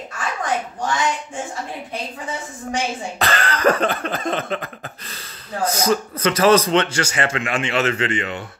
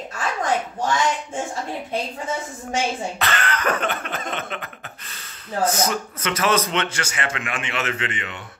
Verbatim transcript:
I'm like, what? This? I'm getting paid for this? This is amazing. no, yeah. so, so tell us what just happened on the other video.